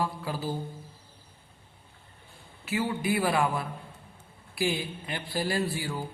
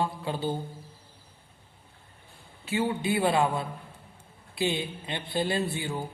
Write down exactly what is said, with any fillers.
कर दो Q D बराबर के एप्सिलॉन जीरो